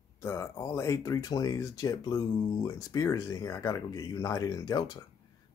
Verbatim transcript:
the all the A three twenties, JetBlue, and Spirit is in here. I got to go get United and Delta.